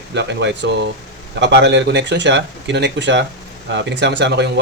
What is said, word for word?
black and white. So naka-parallel connection siya, kinonect ko siya, uh, pinagsama-sama ko yung